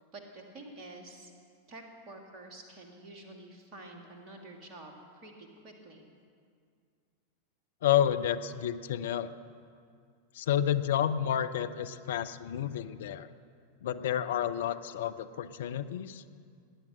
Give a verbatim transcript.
But the thing is, tech workers can usually find another job pretty quickly. Oh, that's good to know. So the job market is fast moving there, but there are lots of opportunities.